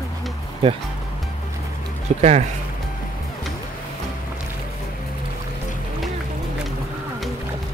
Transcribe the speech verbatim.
Ya, suka.